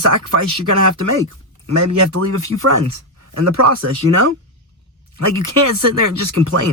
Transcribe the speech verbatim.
sacrifice you're going to have to make. Maybe you have to leave a few friends in the process, you know? Like, you can't sit there and just complain.